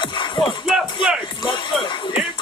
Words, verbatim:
One, left leg, left leg.